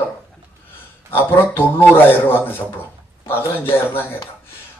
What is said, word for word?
அப்புறம் தொண்ணூறாயிரம் ரூபாங்க சம்பளம், பதினஞ்சாயிரம் தான் கேட்டான்.